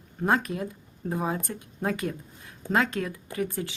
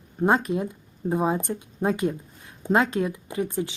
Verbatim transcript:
накид, двадцять, накид, накид, тридцять